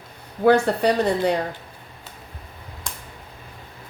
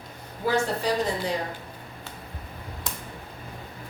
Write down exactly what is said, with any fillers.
Where's the feminine there?